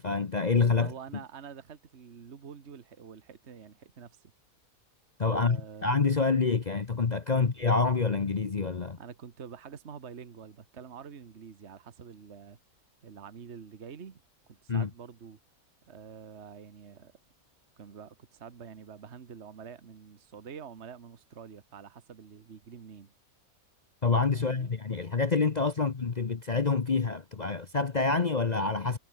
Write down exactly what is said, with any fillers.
فانت ايه اللي ما خلاك؟ هو انا انا دخلت في اللوب هول دي والحق ولحقت يعني لحقت نفسي. طب انا آه، عندي سؤال ليك، يعني انت كنت اكونت ايه، عربي ولا انجليزي ولا؟ انا كنت بحاجه اسمها بايلينجوال، بتكلم عربي وانجليزي على حسب ال- العميل اللي جاي لي. كنت ساعات امم. برضو آه يعني كان بقى كنت ساعات بقى يعني بقى بهندل عملاء من السعوديه وعملاء من استراليا، فعلى حسب اللي بيجي لي منين. طب عندي سؤال، فاهمني. يعني الحاجات اللي انت اصلا كنت بتساعدهم فيها بتبقى ثابته يعني، ولا على حسب؟